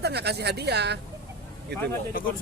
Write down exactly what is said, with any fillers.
kita nggak kasih hadiah gitu loh.